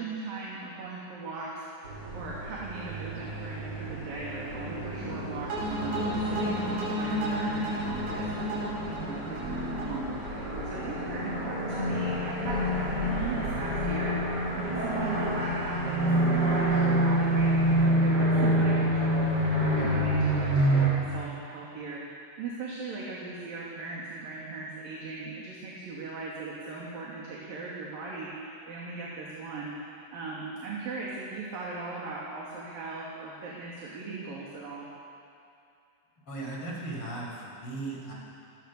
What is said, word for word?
spending time or going for walks or coming in a bit different for the day, like going for short walks. Especially like as we see our parents and grandparents aging, it just makes you realize that it's so important to take care of your body. We only get this one. Um, I'm curious, have you thought at all about also health or fitness or eating goals at all? Oh yeah, I definitely have. For me,